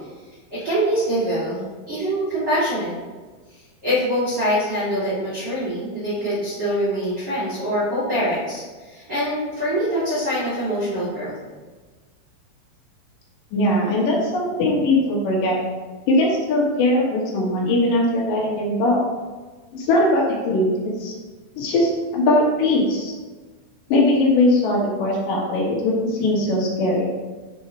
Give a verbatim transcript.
It can be civil, even compassionate. If both sides handled it maturely, they could still remain friends or co-parents. And for me, that's a sign of emotional growth. Yeah, and that's something people forget. You can still care for someone even after letting them go. It's not about hate, it's it's just about peace. Maybe if we saw the first half it wouldn't seem so scary.